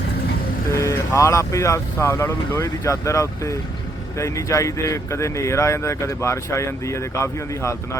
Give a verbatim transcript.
ਤੇ ਹਾਲ ਆਪੇ ਹਿਸਾਬ ਲਾ ਲਓ ਵੀ ਲੋਹੇ ਦੀ ਚਾਦਰ ਆ ਉੱਤੇ ਤੇ ਇੰਨੀ ਚਾਈ ਤੇ ਕਦੇ ਹਨੇਰ ਆ ਜਾਂਦਾ ਕਦੇ ਬਾਰਿਸ਼ ਆ ਜਾਂਦੀ ਹੈ ਤੇ ਕਾਫੀ ਉਹਦੀ ਹਾਲਤ ਨਾਲ